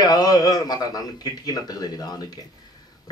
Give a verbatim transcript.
ಮಾತಾಡ ನಾನು ಕಿಟಕಿನ ತೆಗೆದೆ ನಿಧಾನಕ್ಕೆ